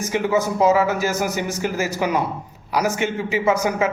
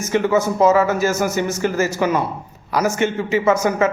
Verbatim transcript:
Skilled కోసం పోరాటం చేసాం, సెమీ స్కిల్డ్ తెచ్చుకున్నాం. Unskilled fifty percent